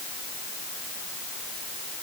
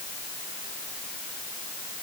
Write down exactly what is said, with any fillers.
(no speech)